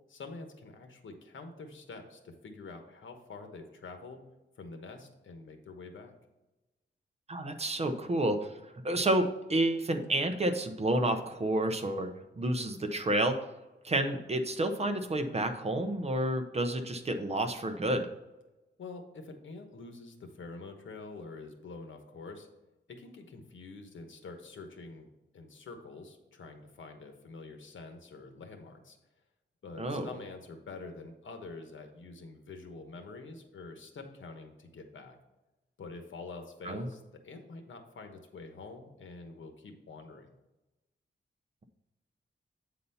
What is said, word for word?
Some ants can actually count their steps to figure out how far they've traveled from the nest and make their way back. Oh, that's so cool. Uh, So, if an ant gets blown off course or loses the trail, can it still find its way back home or does it just get lost for good? Well, if an ant loses the pheromone trail or is blown off course, it can get confused and start searching in circles, trying to find a familiar sense or landmarks. But some Oh, ants are better than others at using visual memories or step counting to get back. But if all else uh, fails, the ant might not find its way home and will keep wandering.